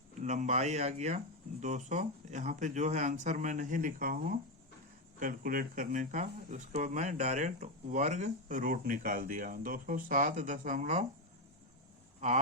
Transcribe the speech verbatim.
लंबाई आ गया दो सौ। यहाँ पे जो है आंसर मैं नहीं लिखा हूँ कैलकुलेट करने का, उसके बाद मैं डायरेक्ट वर्ग रूट निकाल दिया। दो सौ सात दशमलव